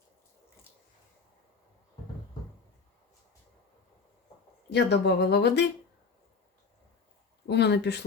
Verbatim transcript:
Я додавала води. У мене пішло